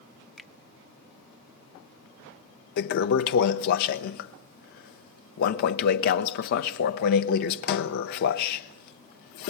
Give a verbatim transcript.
The Gerber toilet flushing. one point two eight gallons per flush, four point eight liters per flush.